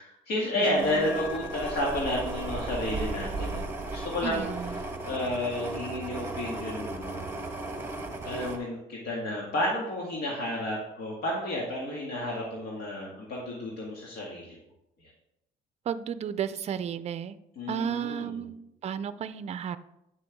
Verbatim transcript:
Since ayan, dahil napag-usapan natin yung mga sarili natin 'no, gusto ko lang, Mm. ah, hingin yung opinyon mo. Tanungin kita na paano mo hinaharap o paano mo 'yan, paano mo hinaharap ang mga ang pagdududa mo sa sarili mo? 'Yan. Pagdududa sa sarili, um, Mm. paano ko hinaharap?